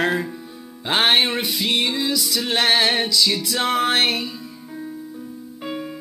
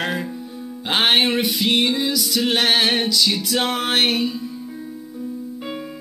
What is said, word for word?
I refuse to let you die.